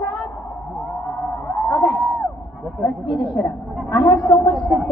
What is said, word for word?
Okay, let's speed this shit up. I have so much to say.